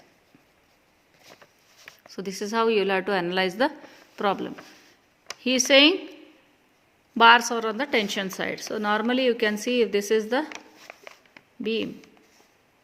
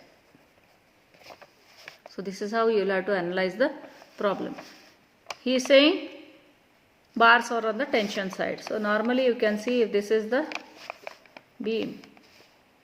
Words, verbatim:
So this is how you will have to analyze the problem. He is saying bars are on the tension side. So normally you can see if this is the beam,